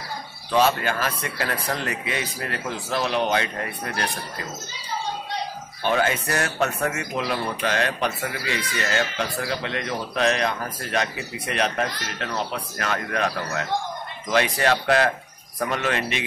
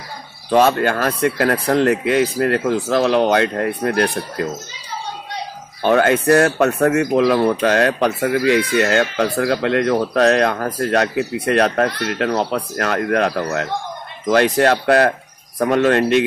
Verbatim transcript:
तो आप यहाँ से कनेक्शन लेके इसमें देखो दूसरा वाला वाइट है, इसमें दे सकते हो। और ऐसे पल्सर भी प्रॉब्लम होता है, पल्सर का भी ऐसे है। पल्सर का पहले जो होता है यहाँ से जाके पीछे जाता है, फिर रिटर्न वापस यहाँ इधर आता है वायर। तो ऐसे आपका समझ लो इंडिकेटर